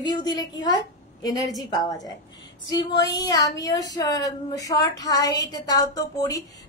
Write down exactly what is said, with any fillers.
Review দিলে কি হয়, এনার্জি পাওয়া যায়। শ্রীময়ী, আমিও শর্ট হাইট, তাও তো পড়ি।